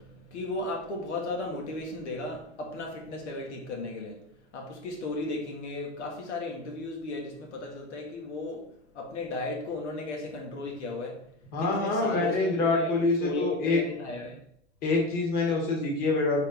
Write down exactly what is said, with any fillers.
कि वो आपको बहुत ज़्यादा मोटिवेशन देगा अपना फिटनेस लेवल ठीक करने के लिए। आप उसकी स्टोरी देखेंगे, काफ़ी सारे इंटरव्यूज भी है जिसमें पता चलता है कि वो अपने डाइट को उन्होंने कैसे कंट्रोल किया हुआ है। हाँ हाँ, मैंने विराट कोहली से तो एक एक चीज मैंने उससे सीखी है विराट